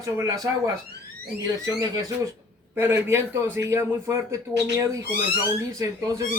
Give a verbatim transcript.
sobre las aguas en dirección de Jesús, pero el viento seguía muy fuerte, tuvo miedo y comenzó a hundirse. Entonces